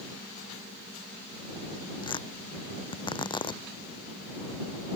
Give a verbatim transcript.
(no speech)